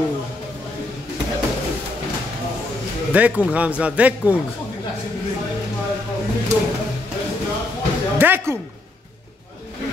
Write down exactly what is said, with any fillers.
Deckung, Hamza, Deckung! Deckung!